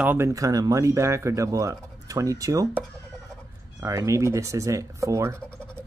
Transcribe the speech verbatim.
all been kind of money back or double up. twenty-two. All right, maybe this is it. Four.